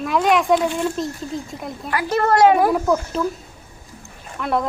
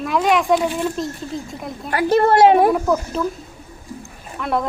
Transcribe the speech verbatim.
നല്ല രസമല്ല ഇതിങ്ങനെ പീച്ചി പീച്ചി കളിക്കാൻ. അടിപൊളിയാണ്. ഇങ്ങനെ പൊട്ടും. കണ്ടോ